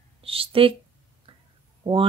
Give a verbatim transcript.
stick one